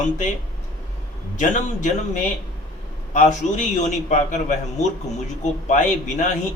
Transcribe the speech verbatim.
जानते, जन्म जन्म में आसुरी योनि पाकर वह मूर्ख मुझको पाए बिना ही